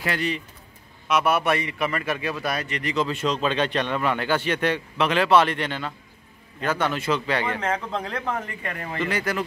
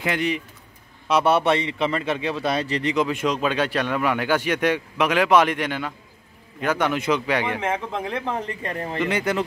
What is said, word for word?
देखें जी, अब आप भाई कमेंट करके बताएं जिदी को भी शौक पड़ गया चैनल बनाने का, ਅਸੀਂ ਇੱਥੇ ਬੰਗਲੇ ਪਾ ਲਈ ਦੇਣੇ ਨਾ ਜਿਹੜਾ ਤੁਹਾਨੂੰ ਸ਼ੌਕ ਪੈ ਗਿਆ। ਮੈਂ ਕੋ ਬੰਗਲੇ ਪਾਣ ਲਈ ਕਹਿ ਰਿਹਾ ਹਾਂ। ਤੂੰ ਨਹੀਂ ਤੈਨੂੰ